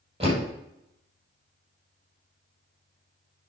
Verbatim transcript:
(no speech)